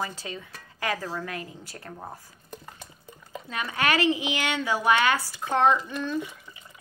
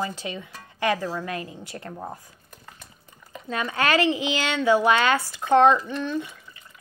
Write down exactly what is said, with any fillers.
going to add the remaining chicken broth. Now I'm adding in the last carton